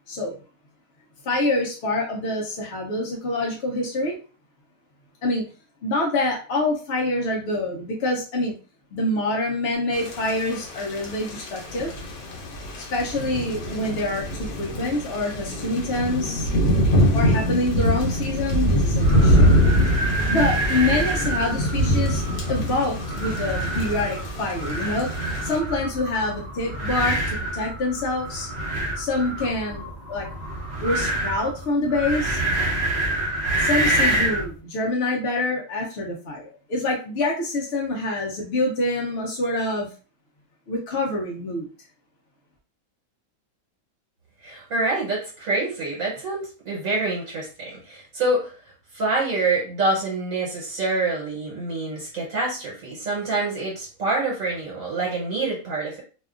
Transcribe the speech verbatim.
So, fire is part of the Sahaba's ecological history. I mean, not that all fires are good, because, I mean, the modern man made fires are really destructive, especially when they are too frequent or just too intense or happening the wrong season. This is an issue. But many Cerrado species evolved with a periodic fire, you know? Some plants will have a thick bark to protect themselves, some can, like, sprout from the base, some seem to germinate better after the fire. It's like the ecosystem has a built in a sort of recovery mood. All right, that's crazy. That sounds very interesting. So, fire doesn't necessarily means catastrophe. Sometimes it's part of renewal, like a needed part of it.